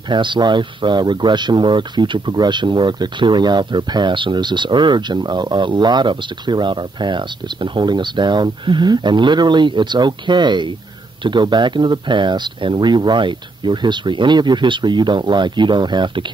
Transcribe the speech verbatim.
past life uh, regression work, future progression work. They're clearing out their past, and there's this urge in a, a lot of us to clear out our past. It's been holding us down, mm-hmm. and literally it's okay to go back into the past and rewrite your history. Any of your history you don't like, you don't have to